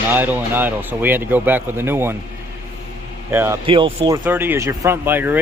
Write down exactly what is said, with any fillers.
idle and idle, so we had to go back with a new one. Uh, P L four thirty is your front bite